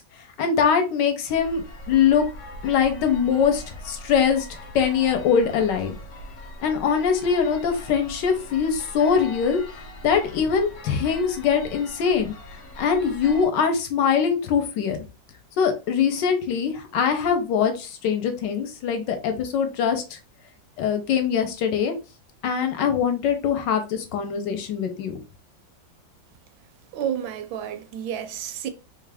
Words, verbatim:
and that makes him look like the most stressed ten year old alive. And honestly, you know, the friendship feels so real that even things get insane and you are smiling through fear. So recently, I have watched Stranger Things, like the episode just uh, came yesterday, and I wanted to have this conversation with you. Oh my god, yes.